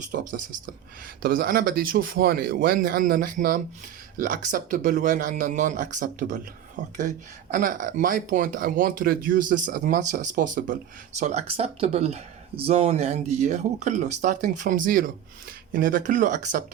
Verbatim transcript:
stop the system. طب إذا أنا بدي أشوف هون وين عنا نحن الacceptable وين عنا non-acceptable. Okay, أنا my point I want to reduce this as much as possible. So الacceptable zone عندي إياه هو كله starting from zero. يعني هذا كله acceptable.